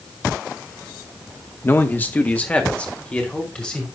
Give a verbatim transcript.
Knowing his studious habits, he had hoped to see